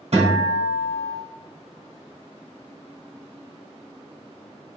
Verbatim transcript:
(no speech)